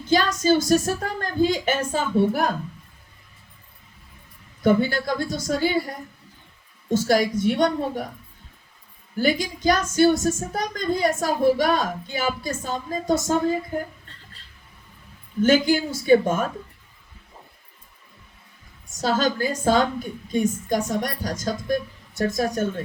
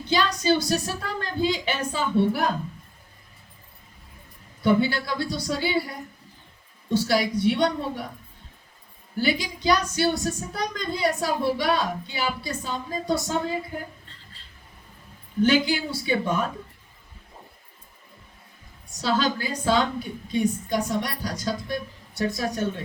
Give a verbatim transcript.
क्या शिवशिष्यता में भी ऐसा होगा? कभी न कभी तो शरीर है, उसका एक जीवन होगा, लेकिन क्या शिवशिष्यता में भी ऐसा होगा कि आपके सामने तो सब एक है, लेकिन उसके बाद साहब ने शाम की का समय था, छत पे चर्चा चल रही